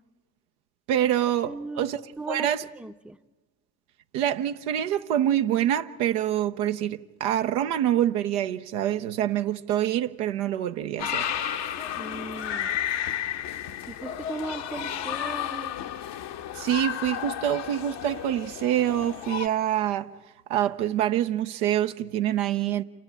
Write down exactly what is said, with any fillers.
Pero, o sea, Mm, si ¿Qué buena fueras, experiencia? la, mi experiencia fue muy buena, pero por decir, a Roma no volvería a ir, ¿sabes? O sea, me gustó ir, pero no lo volvería a hacer. Mm, ¿Y fuiste como al Coliseo? Sí, fui justo, fui justo al Coliseo, fui a, a, pues varios museos que tienen ahí